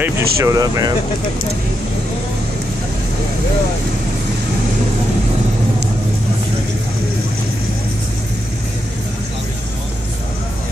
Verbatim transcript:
Dave just showed up, man.